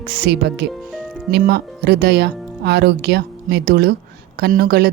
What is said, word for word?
C ಬಗ್ಗೆ ನಿಮ್ಮ ಹೃದಯ, ಆರೋಗ್ಯ, ಮೆದುಳು, ಕಣ್ಣುಗಳ